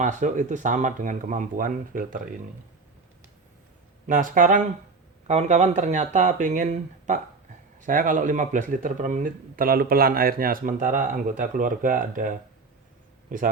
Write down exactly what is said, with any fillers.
masuk itu sama dengan kemampuan filter ini. Nah sekarang kawan-kawan ternyata pengen, Pak, saya kalau lima belas liter per menit terlalu pelan airnya, sementara anggota keluarga ada